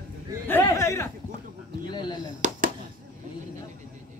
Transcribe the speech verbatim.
இல்ல இல்ல இல்ல